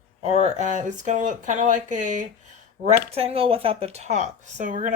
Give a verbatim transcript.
or uh, it's going to look kind of like a rectangle without the top. So we're going